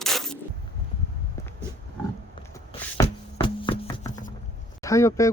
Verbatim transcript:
타이어 빼고